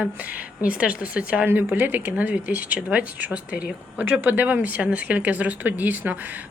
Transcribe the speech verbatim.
Міністерства соціальної політики на дві тисячі двадцять шостий рік. Отже, подивимося, наскільки зростуть дійсно